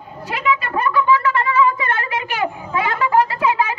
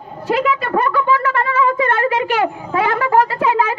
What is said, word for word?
সেক্ষেত্রে ভোগ্যপণ্য বানানো হচ্ছে নারীদেরকে। তাই আমরা বলতে চাই নারী